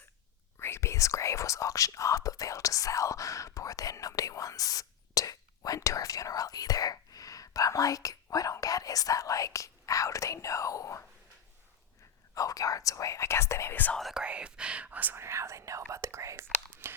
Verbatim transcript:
Ruby's grave was auctioned off but failed to sell. Poor thing, nobody wants to went to her funeral either. But I'm like, what I don't get is that, like, how do they know? Oh, yards away. I guess they maybe saw the grave. I was wondering how they know about the grave.